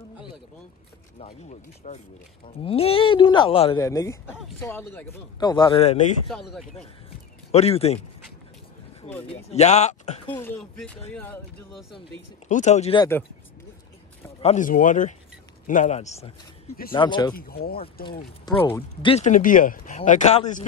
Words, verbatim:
I look like a bum. Nah, you look, you started with it. Huh? Nah, do not lie to that, nigga. So I look like a bum. Don't lie to that, nigga. So I look like a bum. What do you think? Cool, yeah. Cool little bitch, you know, just a little something decent. Who told you that though? I'm just wondering. No, nah, not just. This nah, I'm joking. Hard though. Bro, this finna be a a college.